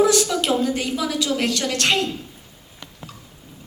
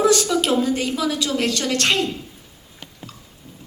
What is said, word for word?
코러스밖에 없는데 이번에 좀 액션의 차이.